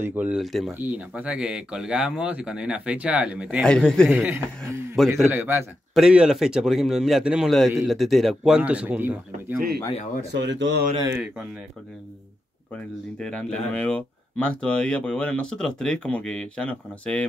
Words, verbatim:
el tema. Y nos pasa que colgamos y cuando hay una fecha le metemos. Ahí le metemos. Bueno, eso es lo que pasa. Previo a la fecha, por ejemplo, mira, tenemos la, sí. la tetera. ¿Cuánto no, se junta? Le metimos sí, varias horas. Sobre todo ahora eh, con, eh, con, el, con el integrante claro. nuevo. Más todavía, porque bueno, nosotros tres como que ya nos conocemos.